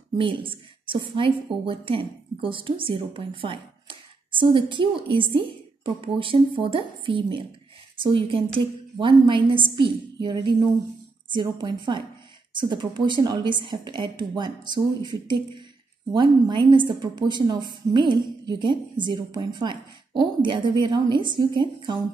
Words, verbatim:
males. So five over ten goes to zero point five. So the Q is the proportion for the female. So you can take one minus P. You already know zero point five. So the proportion always have to add to one. So if you take one minus the proportion of male, you get zero point five. Or the other way around is you can count